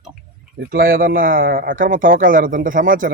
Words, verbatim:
ఇట్లా ఏదన్నా అక్రమ తవ్వకాలు జరుగుతుంటే సమాచారం